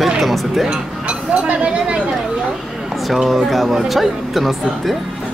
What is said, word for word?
ちょいっと乗せて。生姜もちょいっと乗せて。